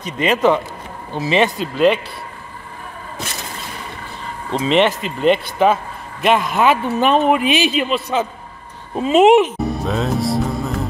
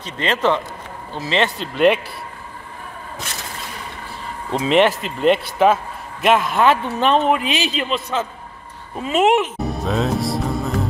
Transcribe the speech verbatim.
Aqui dentro, ó, o Mestre Black, o Mestre Black está agarrado na orelha, moçada. O muso.